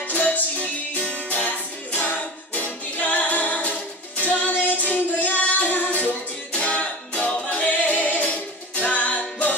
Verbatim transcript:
(no speech)